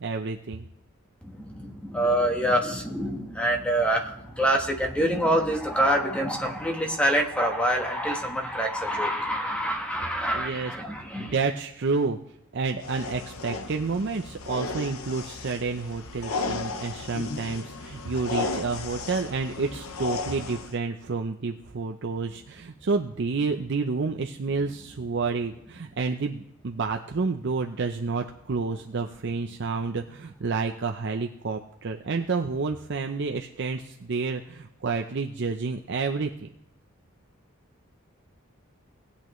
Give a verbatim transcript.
everything. Uh, yes, and uh, classic. And during all this, the car becomes completely silent for a while until someone cracks a joke. Yes, that's true. And unexpected moments also include sudden hotel change, and sometimes you reach a hotel and it's totally different from the photos. So the the room smells worried, and the bathroom door does not close. The fan sound like a helicopter, and the whole family stands there quietly judging everything.